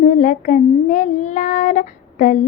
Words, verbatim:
కన్నుల కన్నెల్లార తల్లి